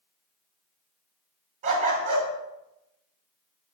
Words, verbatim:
(no speech)